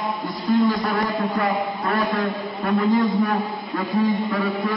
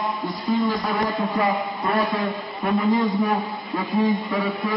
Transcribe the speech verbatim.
і спільно боротися проти комунізму, який перед